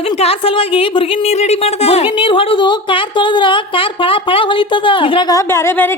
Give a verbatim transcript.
ಅದನ್ನ ಕಾರ್ ಸಲುವಾಗಿ ಬುರ್ಗಿನ ನೀರ್ ರೆಡಿ ಮಾಡ್ದ. ಬುರ್ಗಿನ ನೀರ್ ಹೊಡುದು ಕಾರ್ ತೊಳೆದ್ರ ಕಾರ್ ಫಳ ಫಳ ಹೊಳಿತದ. ಇದ್ರಾಗ ಬ್ಯಾರೆ ಬ್ಯಾರೆ